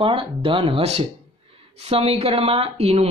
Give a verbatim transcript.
પણ ધન હશે। સમીકરણમાં ઈનું